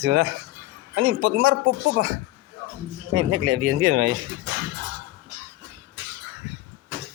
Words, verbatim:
Sila. Ani pot marpop po ba? Ngayon, hekle, biyan-biyan, may.